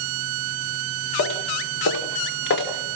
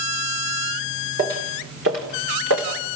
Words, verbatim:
(no speech)